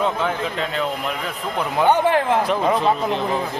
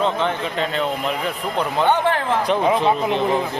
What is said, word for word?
કાંઈ ઘટે ને એવો મળશે સુપર મળ ચૌદસો રૂપિયા.